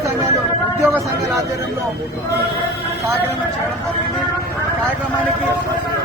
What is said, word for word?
సంఘాలు ఉద్యోగ సంఘాల ఆధ్వర్యంలో కార్యక్రమం చేయడం జరిగింది. కార్యక్రమానికి